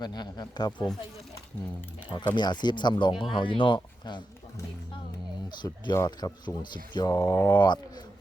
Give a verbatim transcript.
ปัญหาครับครับผมอืมเขาก็มีอาชีพซ้ำรองของเขาอยู่เนาะครับสุดยอดครับสูงสุดยอด